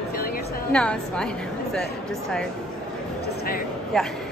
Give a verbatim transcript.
Feeling yourself? No, it's fine. That's it. Just tired. Just tired? Yeah.